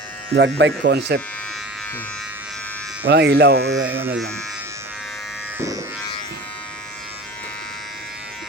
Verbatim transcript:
drag bike concept. Walang ilaw, ano lang.